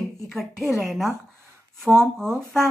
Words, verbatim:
इकट्ठे रहना, form a family.